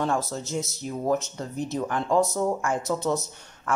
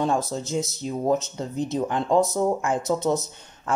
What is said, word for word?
I would suggest you watch the video. And also I taught us